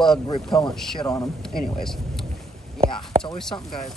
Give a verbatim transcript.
bug repellent shit on them. Anyways, yeah, it's always something, guys.